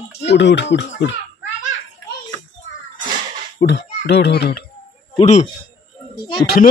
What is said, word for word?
उठो उठो उठो उठो उठो उठो उठो उठो उठो उठो